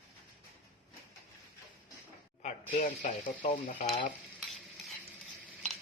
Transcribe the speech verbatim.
ผัดเครื่องใส่ข้าวต้มนะครับ